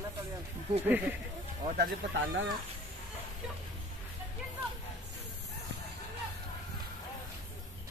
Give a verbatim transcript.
Oh, tadi petanda ya.